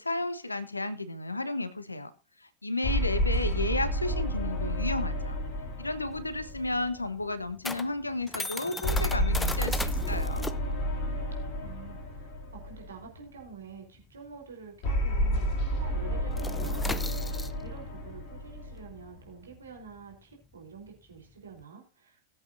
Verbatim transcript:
사용시간 제한 기능을 활용해 보세요. 이메일 앱의 예약 수신 기능을 이용하자. 이런 도구들을 쓰면 정보가 넘치는 환경에서도 실시간으로 만들 수 있어요. 음, 아 근데 나 같은 경우에 집중 모드를 켜고 시간 오래되는 이런 도구를 꾸준히 쓰려면 동기부여나 팁 뭐 이런 게 좀 있으려나?